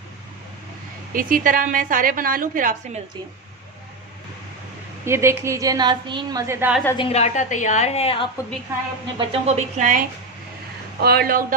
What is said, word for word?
इसी तरह मैं सारे बना लूँ, फिर आपसे मिलती हूँ। ये देख लीजिए नाज़रीन, मज़ेदार सा जिंगराटा तैयार है। आप खुद भी खाएं, अपने बच्चों को भी खिलाएं। और लॉकडाउन